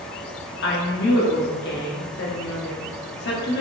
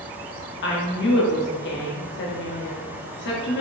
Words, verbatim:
I knew it was a game, said Amelia. Except to